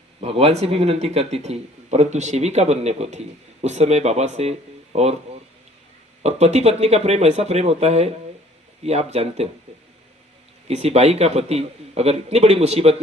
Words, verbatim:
भगवान से भी विनती करती थी, परंतु सेविका बनने को थी उस समय बाबा से। और और पति पत्नी का प्रेम ऐसा प्रेम होता है कि आप जानते हो, किसी बाई का पति अगर इतनी बड़ी मुसीबत